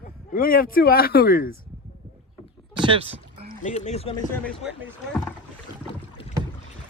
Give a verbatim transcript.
We only have two hours. Chips. Make it, make it square, make it square, make it square, make it square.